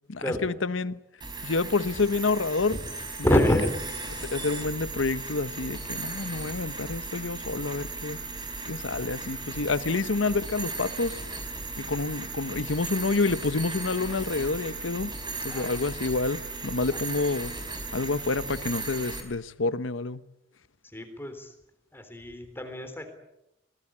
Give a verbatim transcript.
Nah, es que a mí también, yo de por sí soy bien ahorrador, me gustaría hacer un buen de proyectos así, de que no, no voy a inventar esto yo solo, a ver qué, qué sale, así, pues sí, así le hice una alberca a los patos, y con un, con, hicimos un hoyo y le pusimos una luna alrededor y ahí quedó, pues algo así igual, nomás le pongo algo afuera para que no se des- desforme o algo. Sí, pues así también está.